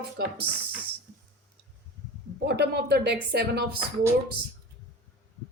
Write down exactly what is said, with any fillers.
of Cups. Bottom of the deck, Seven of Swords,